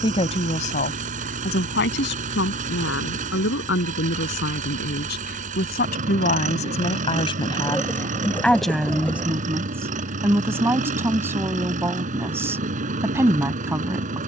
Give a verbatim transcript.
Think to yourself, as a whitish, plump man, a little under the middle size and age, with such blue eyes as many Irishmen have, and agile in his movements, and with a slight tonsorial baldness, a penny might cover it, of